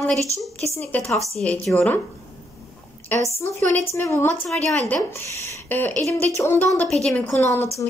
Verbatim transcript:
için kesinlikle tavsiye ediyorum. Sınıf yönetimi bu materyalde elimdeki ondan da Pegem'in konu anlatımı